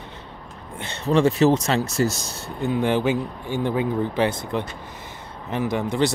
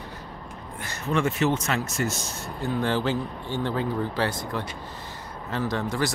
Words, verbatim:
one of the fuel tanks is in the wing in the wing root basically, and um, there is